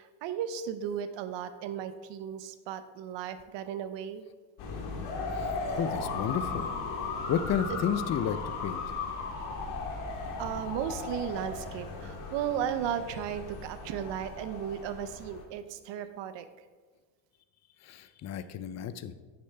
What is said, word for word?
I used to do it a lot in my teens, but life got in the way. Oh, that's wonderful. What kind of things do you like to paint? Uh, mostly landscape. Well, I love trying to capture light and mood of a scene. It's therapeutic. I can imagine.